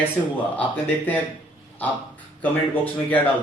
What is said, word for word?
कैसे हुआ आपने, देखते हैं आप कमेंट बॉक्स में क्या डाल